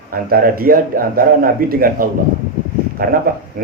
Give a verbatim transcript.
antara dia antara Nabi dengan Allah. Karena apa?